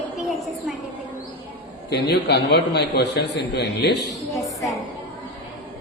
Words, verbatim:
Can you convert my questions into English? Yes, sir.